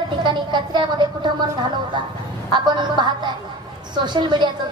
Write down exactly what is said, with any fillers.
ठिकाणी कचऱ्यामध्ये कुठं मन घालवता आपण पाहताय सोशल मीडियाचं